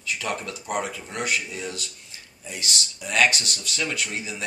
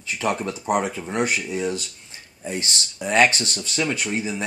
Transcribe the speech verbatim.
that you talk about the product of inertia is a, an axis of symmetry, then